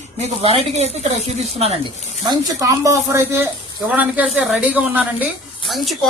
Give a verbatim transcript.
మీకు వెరైటీగా అయితే ఇక్కడ చూపిస్తున్నానండి. మంచి కాంబో ఆఫర్ అయితే ఇవ్వడానికి అయితే రెడీగా ఉన్నానండి. మంచి